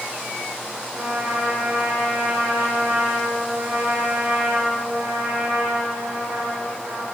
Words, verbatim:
(no speech)